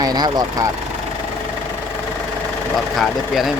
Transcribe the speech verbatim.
นะครับหลอดขาดหลอดขาดได้เปลี่ยนให้